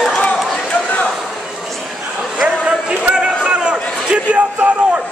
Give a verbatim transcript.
Keep your hands on her! Keep your hands on her!